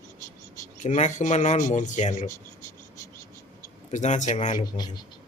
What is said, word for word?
ขึ้นมาคือมานอนหมุนแขนลูกไปนอนไสมาลูกมื้อนี้